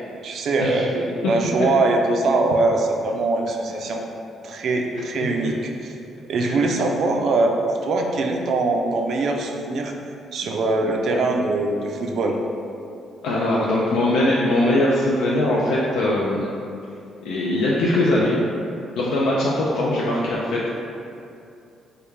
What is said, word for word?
Tu sais, la Shoah et tout ça, ouais, c'est vraiment une sensation très, très unique. Et je voulais savoir, euh, pour toi, quel est ton, ton meilleur souvenir sur euh, le terrain de, de football? Alors, donc mon, me- mon meilleur souvenir, en fait, euh, et il y a quelques années, lors d'un match important, j'ai marqué un fait.